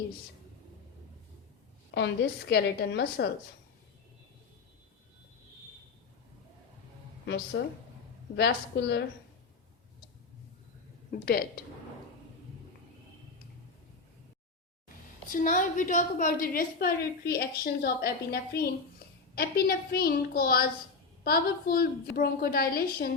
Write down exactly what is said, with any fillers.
is on these skeleton muscles. Muscle vascular bed. So now if we talk about the respiratory actions of epinephrine, epinephrine causes powerful bronchodilation